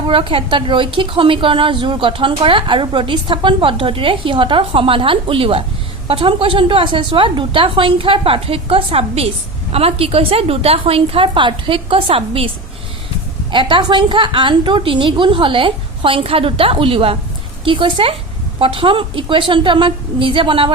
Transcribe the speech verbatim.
বোৰৰ ক্ষেত্ৰত ৰৈখিক সমীকৰণৰ জোৰ গঠন কৰা আৰু প্ৰতিস্থাপন পদ্ধতিৰে হিহতৰ সমাধান উলিওৱা প্ৰথম কোৱেশ্চনটো আছে সোৱা দুটা সংখ্যাৰ পাৰ্থক্য ছাব্বিছ আমাক কি কৈছে দুটা সংখ্যাৰ পাৰ্থক্য ছাব্বিছ এটা সংখ্যা আনটোৰ তিনি গুণ হলে সংখ্যা দুটা উলিওৱা কি কৈছে প্ৰথম ইকুৱেশ্যনটো আমাক নিজে বনাব